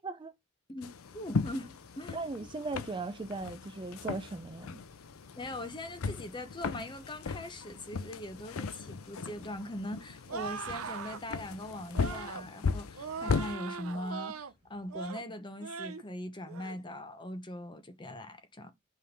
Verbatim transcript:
那你现在主要是在就是做什么呀？没有，我现在就自己在做嘛，因为刚开始其实也都是起步阶段，可能我先准备搭两个网页啊，然后看看有什么呃国内的东西可以转卖到欧洲这边来，这样。